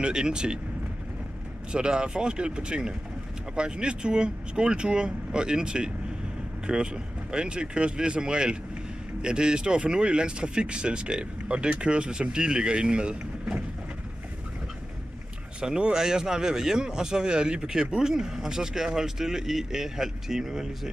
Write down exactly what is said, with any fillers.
noget indtag. Så der er forskel på tingene. Og pensionistture, skoleture og indtag-kørsel. Og indtag-kørsel, det er som regel, ja, det står for Nordjyllands Trafikselskab, og det er kørsel, som de ligger inde med. Så nu er jeg snart ved at være hjemme, og så vil jeg lige parkere bussen, og så skal jeg holde stille i en halv time, vil jeg lige se.